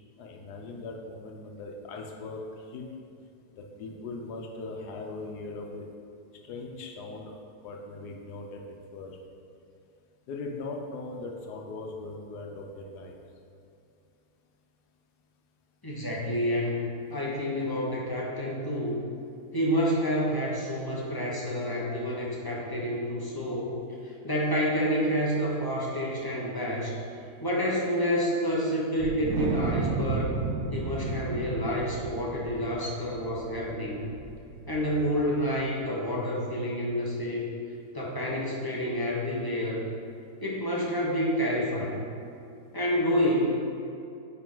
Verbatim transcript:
I imagine that moment when the iceberg hit, the people must uh, have heard of a strange sound but maybe ignored it at first. They did not know that sound was going to end up their lives. Exactly, and I think about the captain too. He must have had so much pressure and given expected him to show that Titanic has the fastest and best. But as soon as the ship hit the iceberg, he must have realized what a disaster was happening. And the cold night, the water filling in the ship, the panic spreading everywhere, it must have been terrifying. And knowing